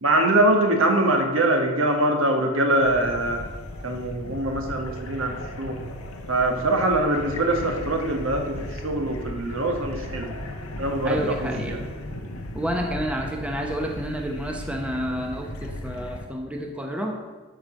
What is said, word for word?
ما عندنا برضه بيتعاملوا مع رجاله رجاله مرضى ورجاله آه، كانوا هم مثلا مسؤولين عن الشغل. فبصراحه انا بالنسبه لي اصلا اختلاط البنات في الشغل وفي الدراسه مش حلو، انا ما ايوه دي برجحوش حقيقة. يعني. وانا كمان على فكرة انا عايز اقول لك ان انا بالمناسبة انا انا اختي في في تمريض القاهرة.